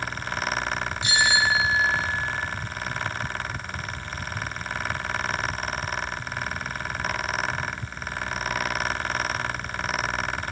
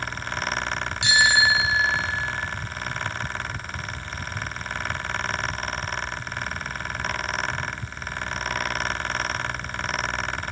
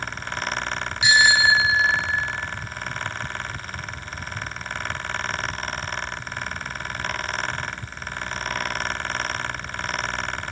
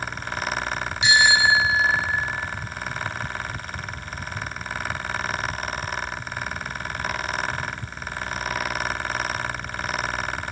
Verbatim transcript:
(no speech)